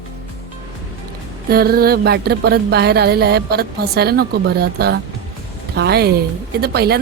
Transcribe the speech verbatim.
तर बॅटर परत बाहेर आलेला आहे, परत फसायला नको बरं आता. काय आहे हे तर पहिल्यांदा